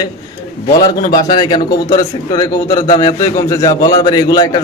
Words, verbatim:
বলার কোনো ভাষা নাই কেন কবুতরের সেক্টরে কবুতরের দাম এতই কমছে যা বলার বাইরে এগুলা একটা